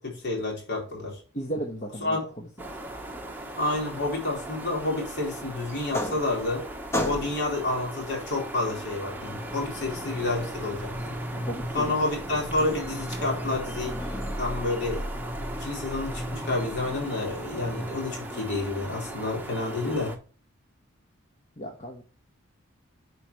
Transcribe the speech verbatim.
kötü seyirler çıkarttılar. İzlemedim zaten. Sonra... Aynen, Hobbit aslında Hobbit serisini düzgün yapsalardı o dünyada anlatılacak çok fazla şey var. Hobbit serisi de güzel bir seri olacak. Sonra Hobbit'ten sonra bir dizi çıkarttılar. Diziyi tam böyle ikinci sezonu çıkmış galiba, izlemedim de yani o da çok iyi değil aslında, fena değil de. Ya kanka.